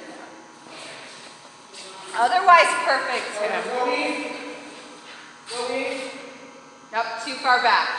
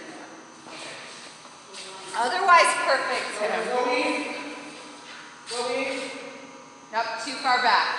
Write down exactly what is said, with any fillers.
Otherwise, perfect. Go in. Go in. Nope, too far back.